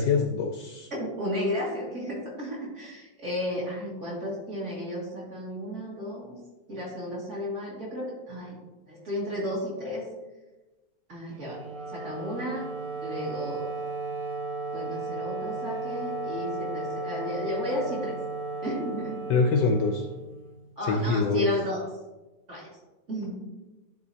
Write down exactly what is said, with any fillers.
Gracias, dos. Una y gracias, ¿qué es eso? Eh, ay, ¿cuántas tienen? Ellos sacan una, dos, y la segunda sale mal. Yo creo que, ay, estoy entre dos y tres. Ah, ya va. Sacan una, luego pueden hacer otro saque, y si el tercer, ah, ya, ya voy a decir tres. Creo que son dos Oh, no, sí eran seguidos. dos. Rayos.